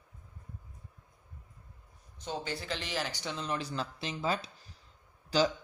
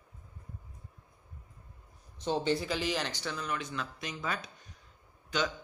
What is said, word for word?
So basically an external node is nothing but the